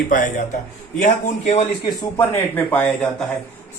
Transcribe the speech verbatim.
पाया जाता है। यह गुण केवल इसके सुपरनेट में पाया जाता है।